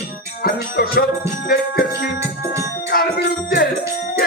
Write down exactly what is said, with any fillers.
আমি তো সব দেখতেছি কার বিরুদ্ধে